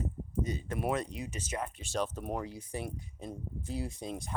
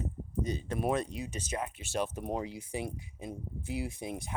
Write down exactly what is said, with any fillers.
the, the more that you distract yourself, the more you think and view things